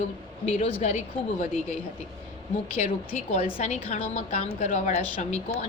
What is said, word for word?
બેરોજગારી ખૂબ વધી ગઈ હતી. મુખ્ય રૂપથી કોલસાની ખાણોમાં કામ કરવાવાળા શ્રમિકો